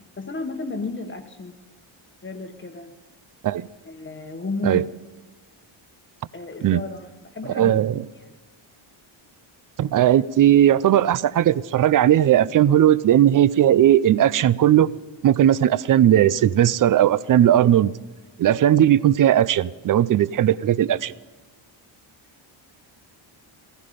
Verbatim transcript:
بس انا عامه بميل للاكشن، ثريلر كده، ايوه آه غموض، ايوه. آه امم اثاره، بحب الحاجات دي. آه، آه، انت يعتبر احسن حاجه تتفرجي عليها هي افلام هوليوود، لان هي فيها ايه الاكشن كله. ممكن مثلا افلام لسيلفستر او افلام لارنولد. الافلام دي بيكون فيها اكشن لو انت بتحب الحاجات الاكشن.